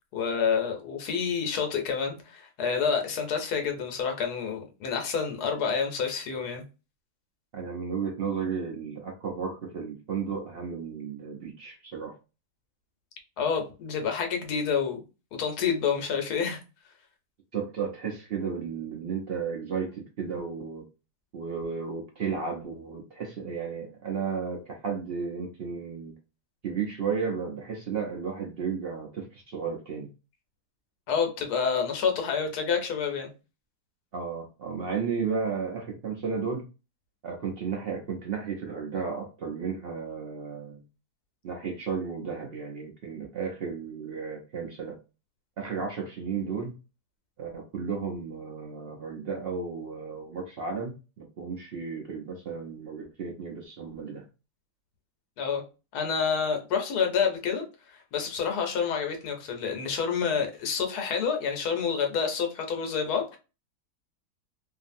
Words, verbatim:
و... وفي شاطئ كمان. آه، لا استمتعت فيها جدا بصراحة، كانوا من أحسن أربع أيام صيفت فيهم يعني. أنا من وجهة نظري الأكوا بارك في الفندق أهم من البيتش بصراحة. اه بتبقى حاجة جديدة و... وتنطيط بقى ومش عارف ايه. بالظبط، هتحس كده بال- إن أنت اكزايتد كده و... و... وبتلعب وتحس يعني. أنا كحد يمكن كبير شوية ب- بحس لا الواحد بيرجع طفل صغير تاني. اه بتبقى نشاط وحياة، بترجعك شباب يعني. اه آه، مع إني بقى آخر كام سنة دول آه، كنت ناحية كنت ناحية الغردقة أكتر منها ناحية شرم ودهب. يعني يمكن آخر آه، كام سنة، آخر عشر سنين دول آه، كلهم آه، غردقة و- ومرسى علم، ما فيهمش غير مثلا مرتين اتنين بس هم اللي ده. اه انا رحت الغردقة قبل كده، بس بصراحة شرم عجبتني اكتر، لان شرم الصبح حلوة، يعني شرم والغردقة الصبح يعتبروا زي بعض.